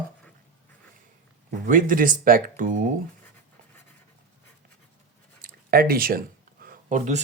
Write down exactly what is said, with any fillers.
with respect to addition और दूसरा